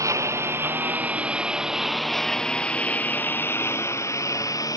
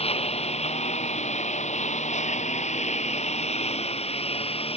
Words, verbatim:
(no speech)